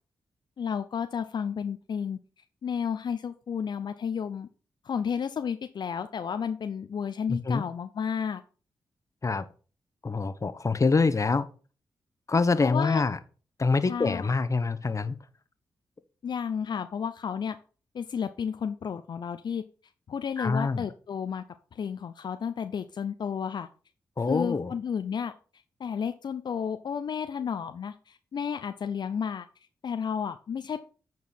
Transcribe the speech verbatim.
เราก็จะฟังเป็นเพลงแนวไฮสคูล แนวมัธยมของ Taylor Swift อีกแล้ว แต่ว่ามันเป็นเวอร์ชันทอือี่ฮึ เก่ามาก ๆ ครับ อ๋อ ของ ของ Taylor อีกแล้ว ก็แสเพราดงะว่า ว่ายังไม่ไใด้ชแก่่ มากใช่ไหมครับ ถ้างั้น? ยังค่ะ เพราะว่าเขาเนี่ยเป็นศิลปินคนโปรดของเรา ที่พูดได้เลอยว่าเติบา โตมากับเพลงของเขาตั้งแต่เด็กจนโตอะค่ะ โอคือค้! นอื่นเนี่ยแต่เล็กจนโต โอ้ แม่ถนอมนะ แม่อาจจะเลี้ยงมา แต่เราอะไม่ใช่